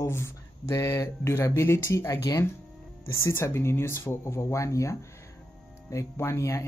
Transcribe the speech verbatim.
of the durability, again, the seats have been in use for over one year, like one year